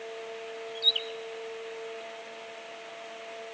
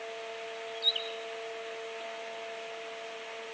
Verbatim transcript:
(no speech)